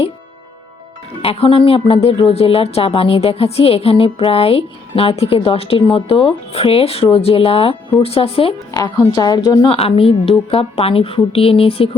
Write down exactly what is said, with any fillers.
এখন আমি আপনাদের রোজেলার চা বানিয়ে দেখাচ্ছি। এখানে প্রায় নয় থেকে দশটির মতো ফ্রেশ রোজেলা ফ্রুটস আছে। এখন চায়ের জন্য আমি দু কাপ পানি ফুটিয়ে নিয়েছি।